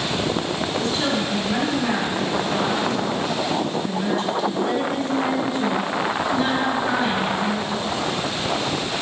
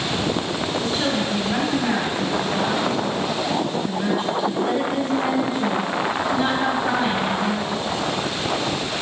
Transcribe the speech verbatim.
The children came running around to the dog. The merchant, who said it isn't unusual, could not help crying as he looked at them.